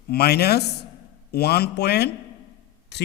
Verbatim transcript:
minus one point